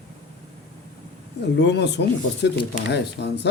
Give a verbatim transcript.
लोह में सोम उपस्थित होता है। इसका आंसर